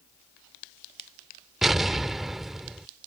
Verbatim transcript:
(no speech)